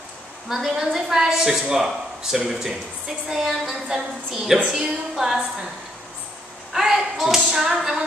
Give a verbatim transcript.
Monday, Wednesday, Friday. Six o'clock, seven fifteen. Six a m and seven fifteen. Yep. Two class times. All right. Well, Sean, I want.